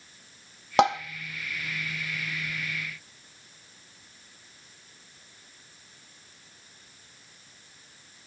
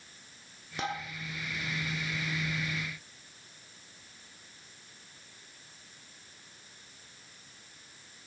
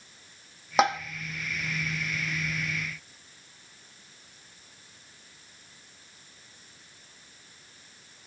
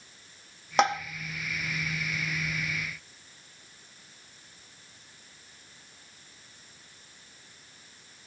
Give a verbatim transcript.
(no speech)